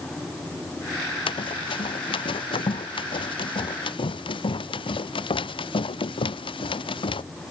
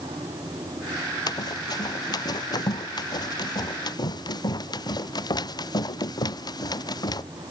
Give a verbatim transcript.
(no speech)